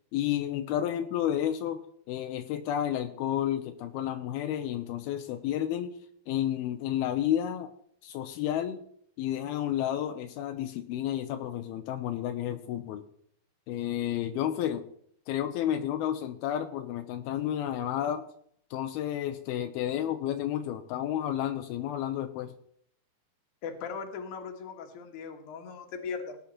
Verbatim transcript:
Y un claro ejemplo de eso eh, es que está el alcohol, que están con las mujeres y entonces se pierden en, en la vida social y dejan a un lado esa disciplina y esa profesión tan bonita que es el fútbol. Eh, Jonfer, creo que me tengo que ausentar porque me está entrando una llamada, entonces te, te dejo, cuídate mucho, estamos hablando, seguimos hablando después. Espero verte en una próxima ocasión, Diego. No, no, no te pierdas.